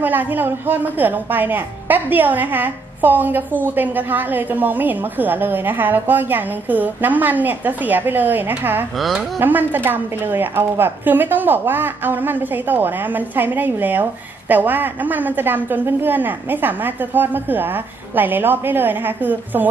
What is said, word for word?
เวลาที่เราทอดมะเขือลงไปเนี่ยแป๊บเดียวนะคะฟองจะฟูเต็มกระทะเลยจนมองไม่เห็นมะเขือเลยนะคะแล้วก็อย่างหนึ่งคือน้ำมันเนี่ยจะเสียไปเลยนะคะน้ำมันจะดำไปเลยอะเอาแบบคือไม่ต้องบอกว่าเอาน้ำมันไปใช้ต่อนะมันใช้ไม่ได้อยู่แล้วแต่ว่าน้ำมันมันจะดำจนเพื่อนๆน่ะไม่สามารถจะทอดมะเขือหลายๆรอบได้เลยนะคะคือสมมติ